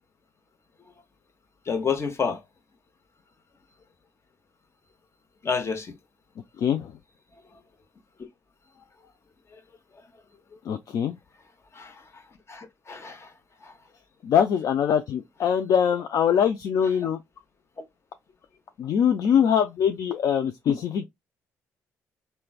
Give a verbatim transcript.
You have gotten far. That's just it. Okay. Okay. That is another thing. And um, I would like to know, you know, do you do you have maybe um specific